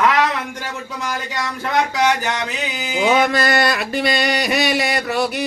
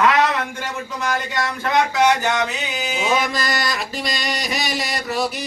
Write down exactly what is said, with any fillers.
आमंत्र पुष्पमालिकां समर्पयामि। ओम अग्निमेः ले प्रोगी